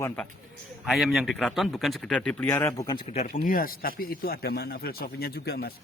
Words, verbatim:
Pak, ayam yang di keraton bukan sekedar dipelihara, bukan sekedar penghias, tapi itu ada makna filosofinya juga, Mas.